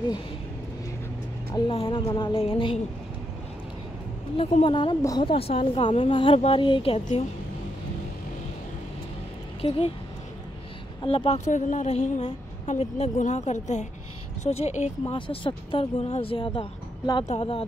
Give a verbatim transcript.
अल्लाह है ना मना लेगा नहीं। अल्लाह को मनाना बहुत आसान काम है, मैं हर बार यही कहती हूँ, क्योंकि अल्लाह पाक तो इतना रहीम है। हम इतने गुनाह करते हैं, सोचे एक माह से सत्तर गुना ज़्यादा ला तादाद